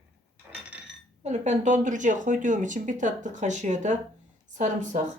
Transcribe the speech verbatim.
Böyle ben dondurucuya koyduğum için bir tatlı kaşığı da sarımsak.